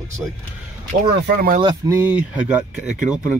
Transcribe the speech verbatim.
looks like. Over in front of my left knee, I got, I can open